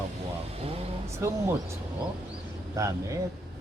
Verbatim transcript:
하고 선모초, 그다음에